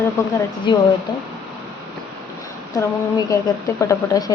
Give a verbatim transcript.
पण करायचं जीव होतं. तर मग मी काय करते, पटापट अशा